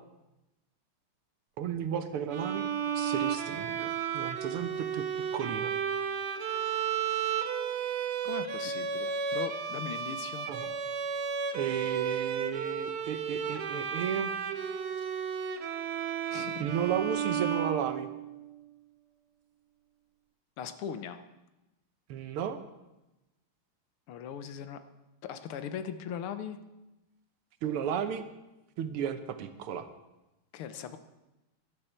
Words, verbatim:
Ogni volta che la lavi si restringe, diventa sempre più piccolina. Com'è possibile? Boh, dammi un indizio. E... E, e, e, e, e... Non la usi se non la lavi. La spugna? No. Non la usi se non la... Aspetta, ripeti, più la lavi? Più la lavi, più diventa piccola. Che è il sapone?